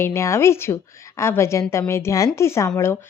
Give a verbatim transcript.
લઈને આવી છું. આ ભજન તમે ધ્યાનથી સાંભળો